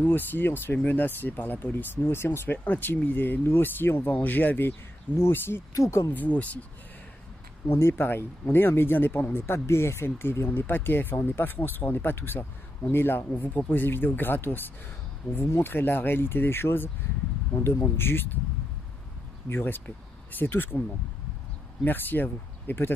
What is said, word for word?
Nous aussi, on se fait menacer par la police. Nous aussi, on se fait intimider. Nous aussi, on va en G A V. Nous aussi, tout comme vous aussi. On est pareil. On est un média indépendant. On n'est pas B F M T V, on n'est pas T F un, on n'est pas France trois, on n'est pas tout ça. On est là. On vous propose des vidéos gratos. On vous montre la réalité des choses. On demande juste du respect. C'est tout ce qu'on demande. Merci à vous. Et peut-être